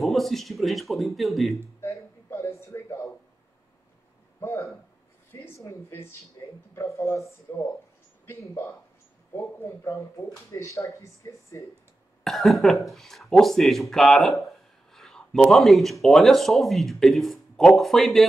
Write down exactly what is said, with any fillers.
Vamos assistir pra gente poder entender. É, me parece legal. Mano, fiz um investimento pra falar assim, ó, pimba, vou comprar um pouco e deixar aqui esquecer. Ou seja, o cara, novamente, olha só o vídeo. Ele, qual que foi a ideia